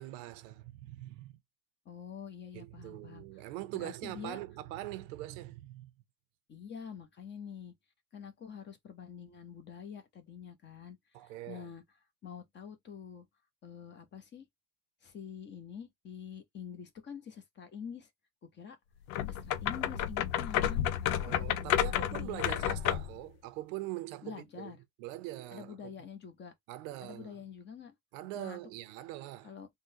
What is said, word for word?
bahasa. Oh iya ya, Gitu. paham paham. Emang Berarti tugasnya dia, apaan? Apaan nih tugasnya? iya makanya nih kan aku harus perbandingan budaya tadinya kan. Nah Oke. mau tahu tuh eh, apa sih si ini di Inggris tuh kan si sastra Inggris. Kukira sastra Inggris Inggrisnya makanya aku Oh, tapi aku pun ini belajar sastra kok. Aku pun mencakup itu. belajar. Ada Belajar. Aku budayanya juga. ada Ada budayanya juga nggak? Ada, Nah tuh ya ada lah. kalau